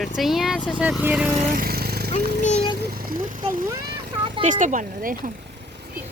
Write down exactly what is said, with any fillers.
चाहिँ यहाँ छ साथीहरू। त्यस्तो भन्नु हुँदैन।